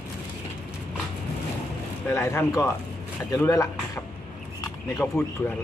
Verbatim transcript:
หลายๆท่านก็อาจจะรู้แล้วล่ะนะครับนี่ก็พูดเผื่อ